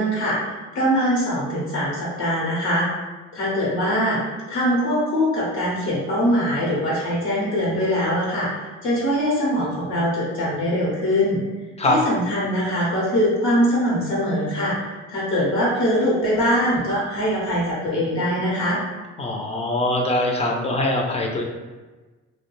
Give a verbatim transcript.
ค่ะประมาณสองถึงสามสามสัปดาห์นะคะถ้าเกิดว่าทำควบคู่กับการเขียนเป้าหมายหรือว่าใช้แจ้งเตือนด้วยแล้วอะค่ะจะช่วยให้สมองของเราจดจำได้เร็วขึ้นที่ครับสำคัญนะคะก็คือความสม่ำเสมอค่ะถ้าเกิดว่าเผลอหลุดไปบ้างก็ให้อภัยกับตัวเองได้นะคะอ๋อได้ครับก็ให้อภัยตัว